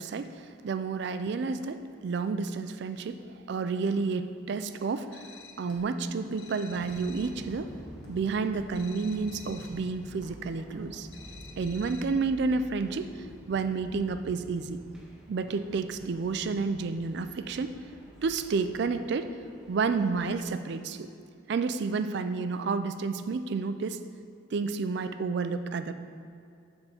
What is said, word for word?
side, the more I realize that long distance friendship are really a test of how much two people value each other behind the convenience of being physically close. Anyone can maintain a friendship when meeting up is easy, but it takes devotion and genuine affection to stay connected one mile separates you. And it's even funny, you know, how distance make you notice things you might overlook other